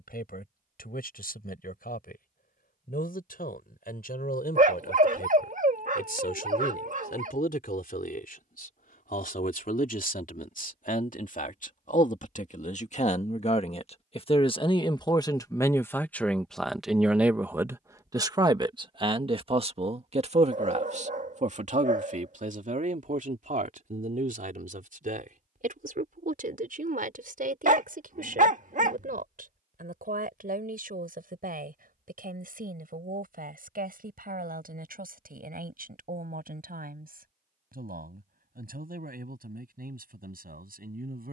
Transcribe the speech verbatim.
paper to which to submit your copy. Know the tone and general import of the paper, its social leanings and political affiliations, also its religious sentiments, and, in fact, all the particulars you can regarding it. If there is any important manufacturing plant in your neighborhood, describe it, and, if possible, get photographs, for photography plays a very important part in the news items of today. It was reported that you might have stayed the execution, but not. And the quiet, lonely shores of the bay became the scene of a warfare scarcely paralleled in atrocity in ancient or modern times. Along, until they were able to make names for themselves in universities.